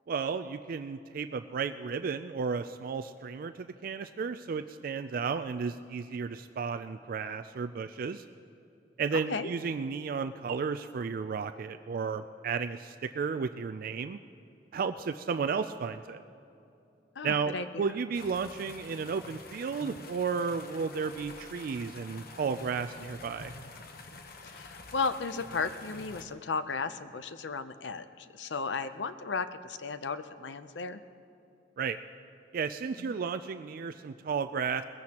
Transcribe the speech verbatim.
Well, you can tape a bright ribbon or a small streamer to the canister so it stands out and is easier to spot in grass or bushes. And then Okay. using neon colors for your rocket or adding a sticker with your name helps if someone else finds it. Oh, good Now, will idea. you be launching in an open field or will there be trees and tall grass nearby? Well, there's a park near me with some tall grass and bushes around the edge, so I'd want the rocket to stand out if it lands there. Right. Yeah, since you're launching near some tall grass